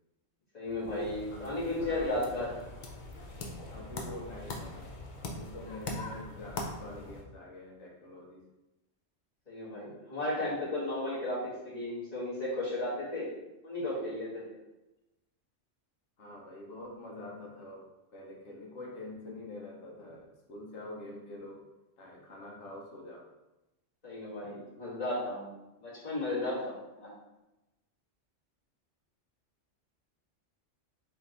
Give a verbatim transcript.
सही में भाई पुरानी गेम्स यार यादगार। अभी तो है तो वाले गेम्स आ गए हैं टेक्नोलॉजी से। सही में भाई हमारे टाइम पे तो नॉर्मल ग्राफिक्स की गेम्स उन्हीं से खुश हो जाते थे, उन्हीं को खेल लेते थे। हाँ भाई बहुत मजा आता था पहले खेल के, कोई टेंशन ही नहीं रहता था। स्कूल से आओ गेम खेलो, टाइ- खाना खाओ सो जाओ। सही में भाई मजेदार था, बचपन मजेदार था यार।